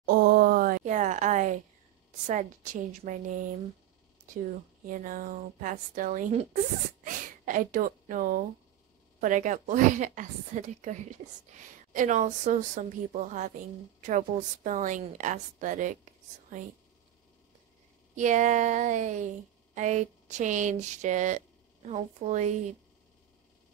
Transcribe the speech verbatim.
Or, yeah, I decided to change my name to, you know, Pastelinks. I don't know, but I got bored aesthetic artist. And also some people having trouble spelling aesthetic, so I, yay, I changed it. Hopefully